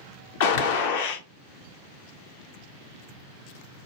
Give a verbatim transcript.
(no speech)